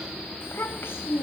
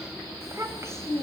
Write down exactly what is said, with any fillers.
Taxi.